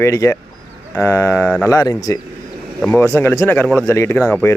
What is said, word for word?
வேடிக்கை நல்லா இருந்துச்சு. ரொம்ப வருஷம் கழிச்சு நான் கருங்குளம் ஜல்லிக்கட்டுக்கு நாங்கள் போயிருக்கோம்.